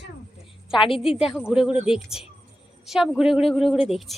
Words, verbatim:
চারিদিক দেখো ঘুরে ঘুরে দেখছে, সব ঘুরে ঘুরে ঘুরে ঘুরে দেখছে।